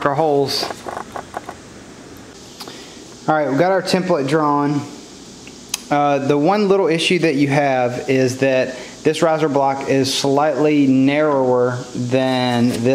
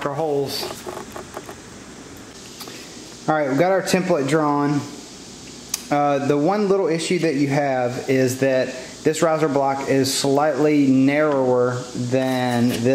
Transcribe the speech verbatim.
our holes. Alright, we got our template drawn. Uh, the one little issue that you have is that this riser block is slightly narrower than this.